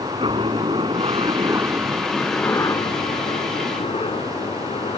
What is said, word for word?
(no speech)